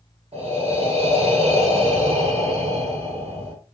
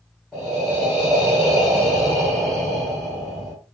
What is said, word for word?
(no speech)